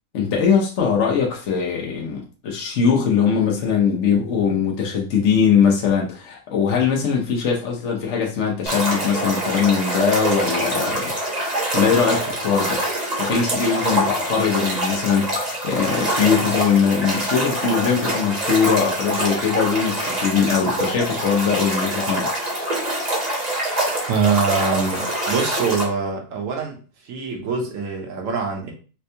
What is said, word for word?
انت ايه يا اسطى رأيك في الشيوخ اللي هم مثلا بيبقوا متشددين مثلا؟ وهل مثلا في شايف اصلا في حاجة اسمها تشدد مثلا وكلام من ده ولا ولا ايه رأيك في الحوار ده؟ وفي ناس كتير مثلا بتعترض ان مثلا آه، الشيوخ مثلا إن الشيوخ من غير تبقى مشهورة او حاجات زي كده ودول متشددين قوي، فشايف الحوار ده ايه من وجهة نظرك؟ آم، بص هو أولا في جزء عبارة عن